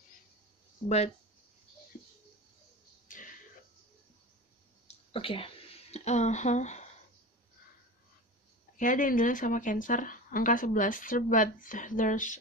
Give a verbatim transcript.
but oke okay. uh-huh. Kayak ada yang bilang sama Cancer angka sebelas, but there's